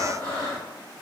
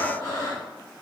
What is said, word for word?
(no speech)